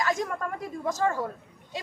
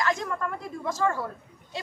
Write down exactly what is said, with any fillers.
আজি মোটামুটি দুই বছৰ হ'ল